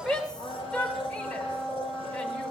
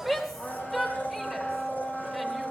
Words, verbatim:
(no speech)